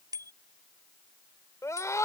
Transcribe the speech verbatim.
(no speech)